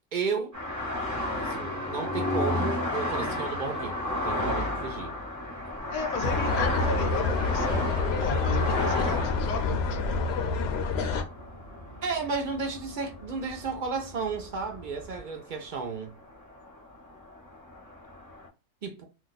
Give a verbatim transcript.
Eu, assim, não tem como eu coleciono morrer. Tem como fugir. É, mas aí é que eu falei, dá pra começar. É, mas não deixa de ser, não deixa de ser uma coleção, sabe? Essa é a grande questão. Tipo,